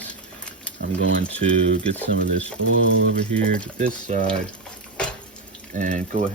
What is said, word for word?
I'm going to get some of this oil over here to this side and go ahead